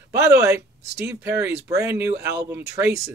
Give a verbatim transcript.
By the way, Steve Perry's brand new album, Traces,